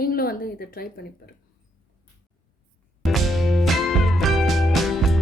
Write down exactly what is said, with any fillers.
நீங்களும் வந்து இதை ட்ரை பண்ணி பாருங்கள்.